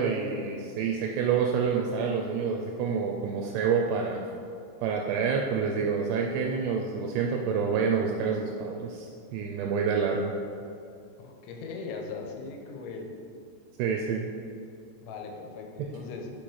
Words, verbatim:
Y sí, sé que luego suelen usar a los niños así como, como cebo para, para atraer, pues les digo, ¿saben qué, niños? Lo siento, pero vayan a buscar a sus padres y me voy de largo. Ok, o sea, sí, güey. Sí, sí. Vale, perfecto. Entonces,